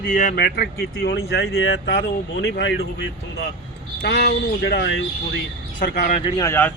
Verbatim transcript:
ਦੀ ਹੈ ਮੈਟ੍ਰਿਕ ਕੀਤੀ ਹੋਣੀ ਚਾਹੀਦੀ ਹੈ, ਤਦ ਉਹ ਬੋਨੀਫਾਈਡ ਹੋਵੇ ਇੱਥੋਂ ਦਾ, ਤਾਂ ਉਹਨੂੰ ਜਿਹੜਾ ਹੈ ਉੱਥੋਂ ਦੀ ਸਰਕਾਰਾਂ ਜਿਹੜੀਆਂ ਇਜਾਜ਼ਤ